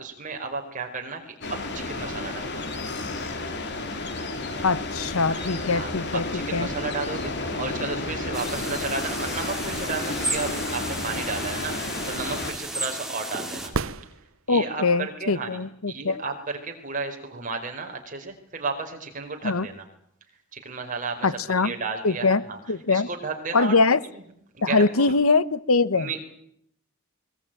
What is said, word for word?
उसमें अब आप क्या करना कि अब चिकन मसाला डालो। अच्छा ठीक है ठीक है ठीक है। चिकन मसाला डालोगे और उसके बाद फिर से वापस थोड़ा चलाना और नमक फिर से डालना, क्योंकि अब आपने पानी डाला है ना, तो नमक फिर से थोड़ा सा और डाल देना। ये आप ओके करके, ठीक हाँ, है ठीक ये है। आप करके पूरा इसको घुमा देना अच्छे से, फिर वापस से चिकन को ढक हाँ देना। चिकन मसाला आपने सब कुछ अच्छा ये डाल ठीक दिया है, है हाँ, ठीक है। इसको ढक देना और और गैस फिर गैस हल्की ही है कि तेज है? मी